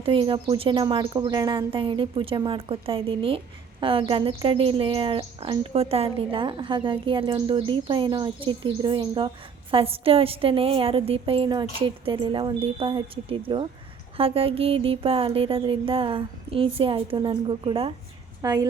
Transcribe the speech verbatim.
ಈಗ ಪೂಜೆನ ಮಾಡ್ಕೊಬಿಡೋಣ ಅಂತ ಹೇಳಿ ಪೂಜೆ ಮಾಡ್ಕೋತಾ ಇದ್ದೀನಿ. ಗಂಧದ ಕಡ್ಡಿ ಇಲ್ಲಿ ಅಂಟ್ಕೋತಾ ಇರಲಿಲ್ಲ, ಹಾಗಾಗಿ ಅಲ್ಲಿ ಒಂದು ದೀಪ ಏನೋ ಹಚ್ಚಿಟ್ಟಿದ್ರು. ಹೆಂಗೋ ಫಸ್ಟು ಅಷ್ಟೇ ಯಾರು ದೀಪ ಏನೋ ಹಚ್ಚಿಡ್ತಿರ್ಲಿಲ್ಲ, ಒಂದು ದೀಪ ಹಚ್ಚಿಟ್ಟಿದ್ರು. ಹಾಗಾಗಿ ದೀಪ ಅಲ್ಲಿರೋದ್ರಿಂದ ಈಸಿ ಆಯಿತು ನನಗೂ ಕೂಡ. ಇಲ್ಲ